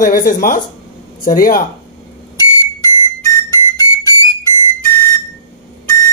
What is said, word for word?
de veces más sería